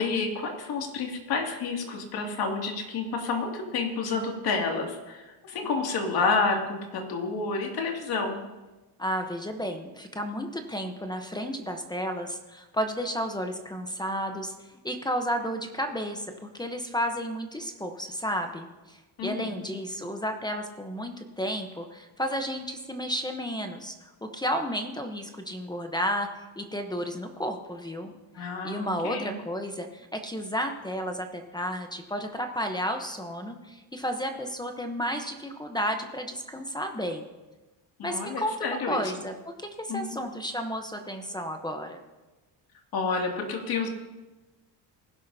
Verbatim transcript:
E quais são os principais riscos para a saúde de quem passa muito tempo usando telas, assim como celular, computador e televisão? Ah, veja bem, ficar muito tempo na frente das telas pode deixar os olhos cansados e causar dor de cabeça, porque eles fazem muito esforço, sabe? E além Uhum. disso, usar telas por muito tempo faz a gente se mexer menos, o que aumenta o risco de engordar e ter dores no corpo, viu? E Ah, uma ok. outra coisa é que usar telas até tarde pode atrapalhar o sono e fazer a pessoa ter mais dificuldade para descansar bem. Mas me Olha, é conta uma sério isso? coisa, por que que esse Hum. assunto chamou sua atenção agora? Olha, porque eu tenho